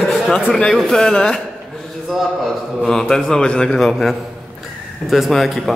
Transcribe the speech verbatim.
na turnieju P L E. Możecie załapać. No, ten znowu będzie nagrywał, nie? To jest moja ekipa.